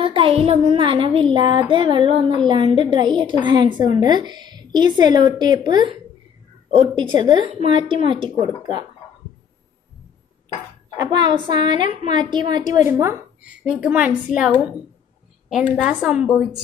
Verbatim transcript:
കയ്യിലൊന്നും നനവില്ലാതെ വെള്ളമൊന്നും ഇല്ലാണ്ട് ഡ്രൈ ആയിട്ടുള്ള ഹാൻഡ്സ് കൊണ്ട് ഈ സെലോ ടേപ്പ് ഒട്ടിച്ചത് മാറ്റി മാറ്റി കൊടുക്കുക. അപ്പോൾ അവസാനം മാറ്റി മാറ്റി വരുമ്പോൾ നിങ്ങൾക്ക് മനസ്സിലാവും എന്താ സംഭവിച്ചത്.